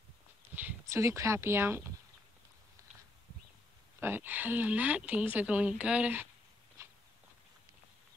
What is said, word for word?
It's really crappy out. But other than that, things are going good.